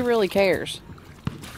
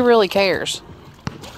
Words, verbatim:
really cares?